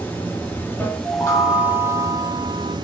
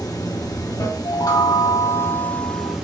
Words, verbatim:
(no speech)